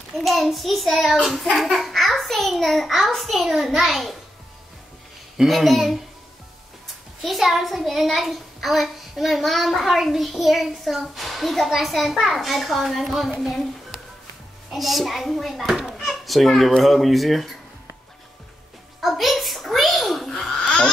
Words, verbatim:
And then she said, I was, I'll stay in the, I'll stay in the night. Mm. And then she said, I'm sleeping in the night. I went, and my mom hardly here, so because I said, I called my mom, and then, and then so, I went back home. So you want to give her a hug when you see her? A big squeeze.